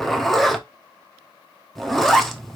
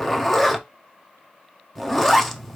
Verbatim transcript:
(no speech)